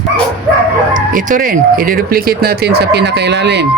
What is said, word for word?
Ito rin, i-duplicate natin sa pinakailalim.